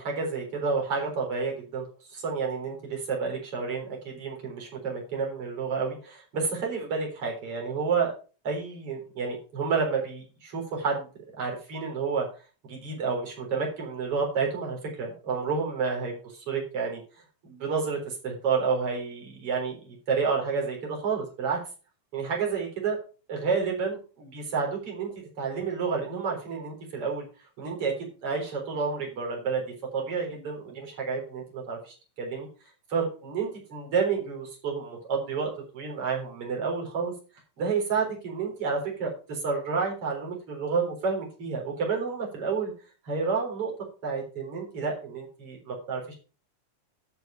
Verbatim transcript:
حاجة زي كده وحاجة طبيعية جدًا، خصوصًا يعني إن أنتِ لسه بقى لِك شهرين أكيد يمكن مش متمكنة من اللغة أوي، بس خلّي في بالِك حاجة، يعني هو أي يعني هُم لمّا بيشوفوا حد عارفين إن هو جديد أو مش متمكن من اللغة بتاعتهم، على فكرة عمرهم ما هيبصوا لِك يعني بنظرة استهتار أو هي يعني يتريقوا على حاجة زي كده خالص، بالعكس، يعني حاجة زي كده غالبًا بيساعدوكِ إن أنتِ تتعلمي اللغة، لإن هُم عارفين إن أنتِ في الأول وإن أنتِ أكيد عايشة طول عمرِك برّه البلد دي، فطبيعي جدًا ودي مش حاجة عيب إن أنتِ ما تعرفيش تتكلمي، فإن أنتِ تندمجي وسطهم وتقضّي وقت طويل معاهم من الأول خالص، ده هيساعدِك إن أنتِ على فكرة تسرّعي تعلُّمِك للغة وفهمِك ليها، وكمان هُم في الأول هيراعوا النقطة بتاعة إن أنتِ لأ، إن أنتِ ما بتعرفيش